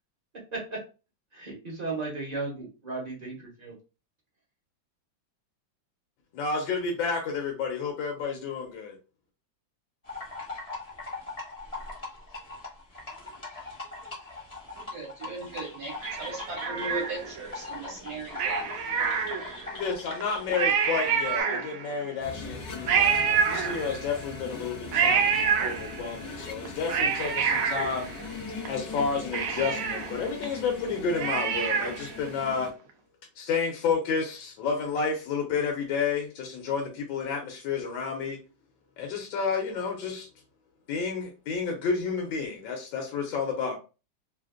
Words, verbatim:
You sound like a young Rodney Dangerfield. No, it's good to be back with everybody. Hope everybody's doing good. Good, doing good, Nick. Tell us about your new adventures in this married life. Yes, I'm not married quite yet. I get married actually in three months. This year has definitely been a little bit overwhelming, so it's definitely taken some time as far as an adjustment. But everything's been pretty good in my world. I've just been uh, staying focused, loving life a little bit every day, just enjoying the people and atmospheres around me, and just uh, you know, just being being a good human being. That's that's what it's all about.